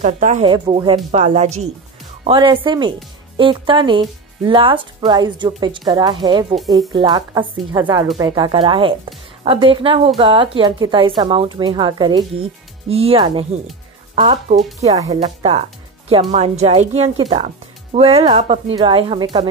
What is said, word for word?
करता है वो है बालाजी। और ऐसे में एकता ने लास्ट प्राइस जो पिच करा है वो एक लाख अस्सी हजार रुपए का करा है। अब देखना होगा कि अंकिता इस अमाउंट में हाँ करेगी या नहीं। आपको क्या है लगता, क्या मान जाएगी अंकिता? वेल well, आप अपनी राय हमें कमेंट